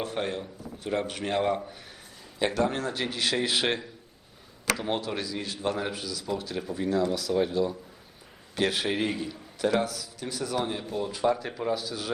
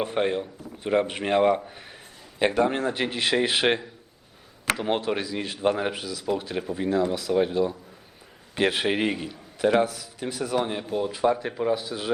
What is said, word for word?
która brzmiała: jak dla mnie na dzień dzisiejszy to Motor i Znicz dwa najlepsze zespoły, które powinny awansować do pierwszej ligi. Teraz w tym sezonie po czwartej porażce z